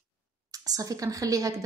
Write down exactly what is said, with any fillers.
صافي كنخليه هكذا